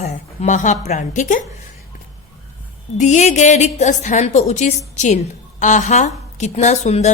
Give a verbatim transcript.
है महाप्राण, ठीक है। दिए गए रिक्त स्थान पर उचित चिन्ह, आहा कितना सुंदर